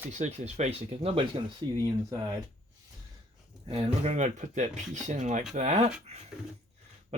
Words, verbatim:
be six inch spacing because nobody's going to see the inside. And we're going to put that piece in like that.